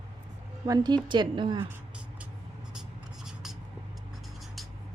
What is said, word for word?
วันที่เจ็ดนะคะ